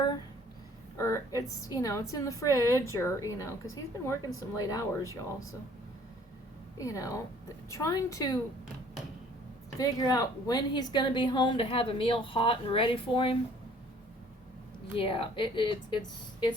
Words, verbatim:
or it's, you know, it's in the fridge, or, you know, because he's been working some late hours, y'all, so, you know, trying to figure out when he's going to be home to have a meal hot and ready for him. Yeah, it, it, it's, it's